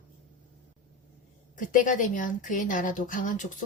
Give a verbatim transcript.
그때가 되면 그의 나라도 강한 족속